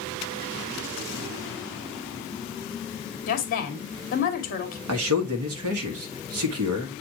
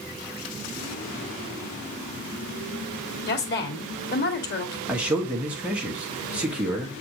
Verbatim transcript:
Just then, the mother turtle... I showed them his treasures, secure